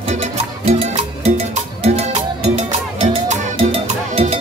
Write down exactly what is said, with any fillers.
(no speech)